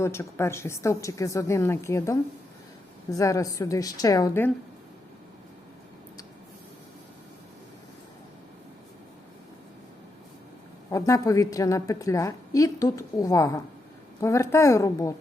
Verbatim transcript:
Перший стовпчики з одним накидом. Зараз сюди ще один. Одна повітряна петля. І тут увага. Повертаю роботу.